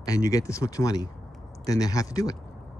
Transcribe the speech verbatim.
and you get this much money, then they have to do it.